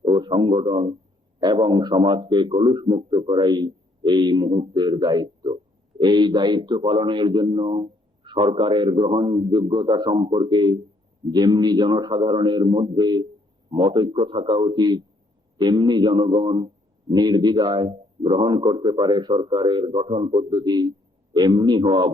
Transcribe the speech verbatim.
ও সংগঠন এবং সমাজকে কলুষমুক্ত করাই এই মুহূর্তের দায়িত্ব। এই দায়িত্ব পালনের জন্য সরকারের গ্রহণযোগ্যতা সম্পর্কে যেমনি জনসাধারণের মধ্যে মতৈক্য থাকা উচিত, তেমনি জনগণ নির্দ্বিধায় গ্রহণ করতে পারে সরকারের গঠন পদ্ধতি এমনি হওয়া